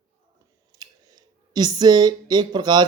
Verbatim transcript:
इससे एक प्रकार